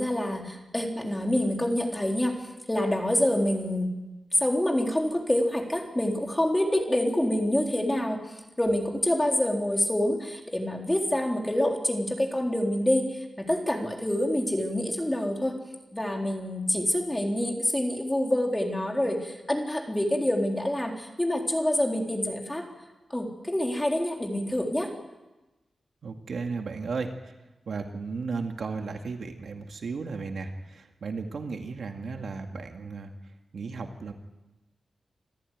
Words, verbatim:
Ra là ê, bạn nói mình mới công nhận thấy nha, là đó giờ mình sống mà mình không có kế hoạch á, mình cũng không biết đích đến của mình như thế nào, rồi mình cũng chưa bao giờ ngồi xuống để mà viết ra một cái lộ trình cho cái con đường mình đi, và tất cả mọi thứ mình chỉ đều nghĩ trong đầu thôi. Và mình chỉ suốt ngày nghĩ, suy nghĩ vu vơ về nó, rồi ân hận vì cái điều mình đã làm, nhưng mà chưa bao giờ mình tìm giải pháp. Ồ, cách này hay đấy nha, để mình thử nhá. Ok nè bạn ơi, và cũng nên coi lại cái việc này một xíu là vậy nè. Bạn đừng có nghĩ rằng á, là bạn à, nghỉ học là